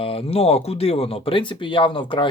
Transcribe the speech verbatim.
Ну, а куди воно? В принципі, явно в кращому